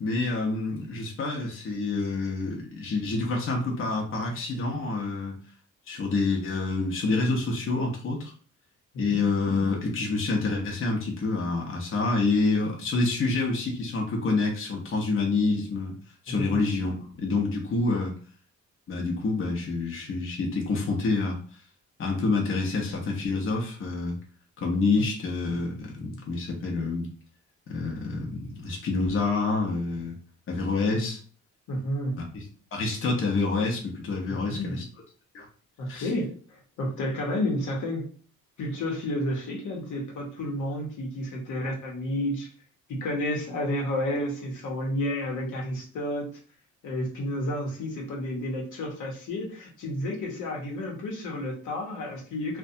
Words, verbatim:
Mais euh, je sais pas, c'est, euh, j'ai j'ai découvert ça un peu par, par accident euh, sur des, euh, sur des réseaux sociaux, entre autres. Et, Mhm. euh, et puis je me suis intéressé un petit peu à, à ça, et euh, sur des sujets aussi qui sont un peu connexes, sur le transhumanisme, sur les Mhm. religions. Et donc du coup, euh, bah, du coup bah, je- je- j'ai été confronté à, à un peu m'intéresser à certains philosophes, euh, comme Nietzsche, euh, comment il s'appelle, euh, euh, Spinoza, euh, Averroès. Mhm. Aristote et Averroès, mais plutôt Averroès Mhm. qu'Aristote d'ailleurs. OK. Donc, tu as quand même une certaine culture philosophique, là. C'est pas tout le monde qui, qui s'intéresse à Nietzsche, qui connaissent Averroès et son lien avec Aristote. Euh, Spinoza aussi, c'est pas des, des lectures faciles. Tu disais que c'est arrivé un peu sur le tard. Est-ce qu'il y a eu